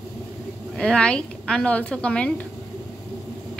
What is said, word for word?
like and also comment.